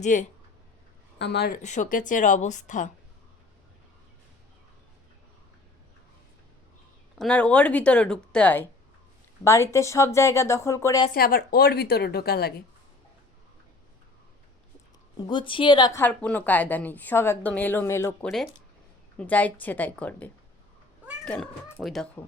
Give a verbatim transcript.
যে আমার শোকেজের অবস্থা, ওনার ওর ভিতরে ঢুকতে হয়। বাড়িতে সব জায়গা দখল করে আছে, আবার ওর ভিতরে ঢোকা লাগে। গুছিয়ে রাখার কোনো কায়দা নেই, সব একদম এলোমেলো করে যা ইচ্ছে তাই করবে। কেন ওই দেখো